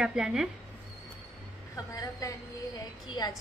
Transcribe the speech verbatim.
क्या प्लान है? हमारा प्लान ये है कि आज